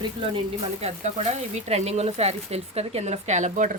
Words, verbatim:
ఫ్యాబ్రిక్లో నుండి మనకి అంతా కూడా ఇవి ట్రెండింగ్ ఉన్న శారీస్ తెలుసు కదా, కింద స్కాలప్ బార్డర్